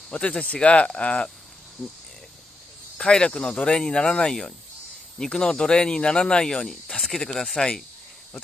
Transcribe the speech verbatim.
私たちがあ快楽の奴隷にならないように、肉の奴隷にならないように助けてください。